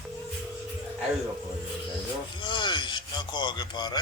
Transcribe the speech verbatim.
આવી લોકો જો નાખો કે પારે